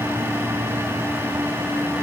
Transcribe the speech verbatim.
(no speech)